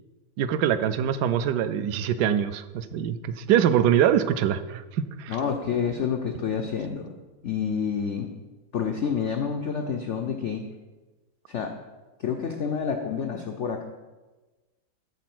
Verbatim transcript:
Yo creo que la canción más famosa es la de diecisiete años. Hasta allí. Que si tienes oportunidad, escúchala. No, es que eso es lo que estoy haciendo. Y porque sí, me llama mucho la atención de que, o sea, creo que el tema de la cumbia nació por acá.